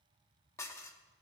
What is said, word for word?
(no speech)